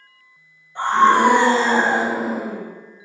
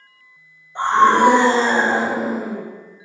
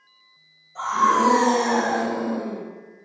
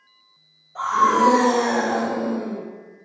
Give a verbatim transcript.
Wow.